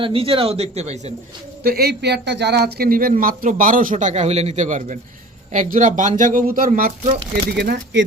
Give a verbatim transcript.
নিজেরাও দেখতে পাইছেন। তো এই পেয়ারটা যারা আজকে নেবেন মাত্র বারোশো টাকা হলে নিতে পারবেন। এক জোড়া বাঞ্জা কবুতর মাত্র এদিকে না